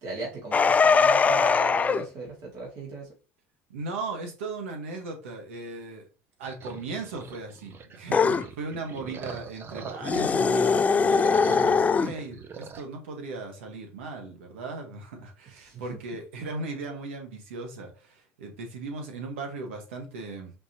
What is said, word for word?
¿Te aliaste como eso de los tatuajes y todo eso? No, es toda una anécdota. Eh, al comienzo fue así. Fue una movida entre varios. Hey, esto no podría salir mal, ¿verdad? Porque era una idea muy ambiciosa. Eh, decidimos en un barrio bastante